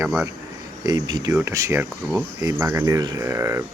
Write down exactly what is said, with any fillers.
আমার এই ভিডিওটা শেয়ার করব। এই বাগানের